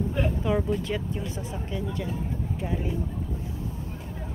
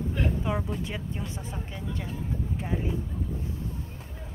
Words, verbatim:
turbojet yung sasakyan dyan galing.